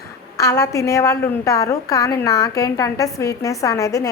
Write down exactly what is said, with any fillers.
అలా తినేవాళ్ళు ఉంటారు. కానీ నాకేంటంటే స్వీట్నెస్ అనేది